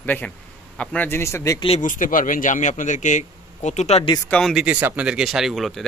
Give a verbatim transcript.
দেখেন আপনারা জিনিসটা দেখলেই বুঝতে পারবেন যে আমি আপনাদেরকে কতটা ডিসকাউন্ট দিতেছি আপনাদেরকে শাড়িগুলোতে।